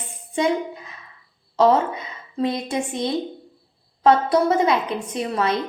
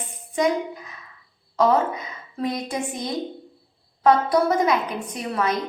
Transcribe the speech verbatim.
Excel or മിലിറ്റസിയിൽ പത്തൊമ്പത് വാക്കൻസിയുമായി